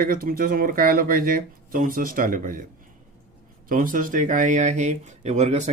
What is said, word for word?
तुमच्या समोर काय आलं पाहिजे, चौसष्ट आले पाहिजे. चौसष्ट एक आहे, वर्ग